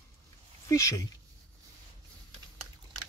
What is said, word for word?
Fishy.